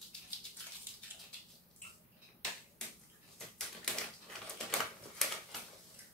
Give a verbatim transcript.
(no speech)